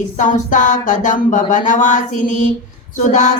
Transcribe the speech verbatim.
संस्था कदंब बनवासिनी सुधा